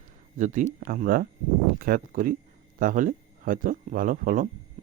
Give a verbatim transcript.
যদি আমরা ক্ষেত করি তাহলে হয়তো ভালো ফলন